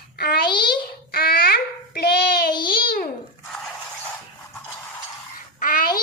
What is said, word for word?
I am playing. I